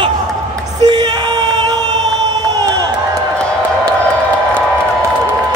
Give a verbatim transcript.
Seattle!